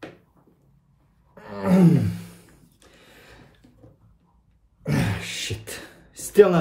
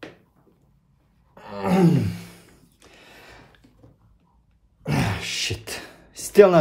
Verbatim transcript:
Shit. Still not